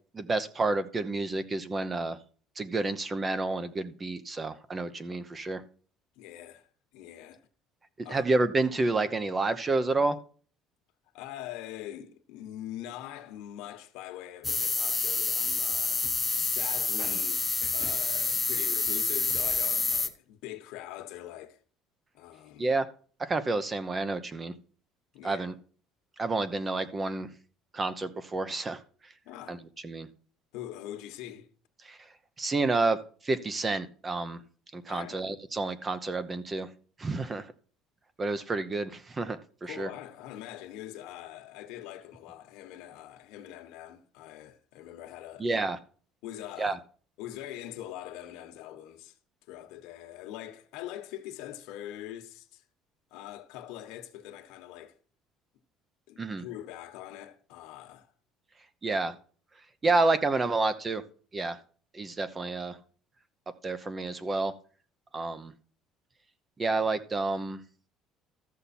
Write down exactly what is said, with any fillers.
the best part of good music is when uh, it's a good instrumental and a good beat. So I know what you mean for sure. Yeah, yeah. Have you ever been to like any live shows at all? Uh, not much by way of hip hop shows. I'm uh, sadly uh, pretty reclusive, so I don't like big crowds or like. Um, yeah, I kind of feel the same way. I know what you mean. Yeah. I haven't. I've only been to like one concert before, so ah. I know what you mean. Who who'd you see? Seeing a uh, fifty Cent um in concert. It's the only concert I've been to, but it was pretty good for cool. sure. I, I imagine he was. Uh, I did like him a lot. Him and uh, him and Eminem. I I remember I had a yeah was uh, yeah. I was very into a lot of Eminem's albums throughout the day. I like I liked fifty Cent's first uh, couple of hits, but then I kind of like. Mm-hmm. Drew back on it. Uh, yeah, yeah, I like Eminem a lot too. Yeah, he's definitely uh up there for me as well. Um, yeah, I liked um,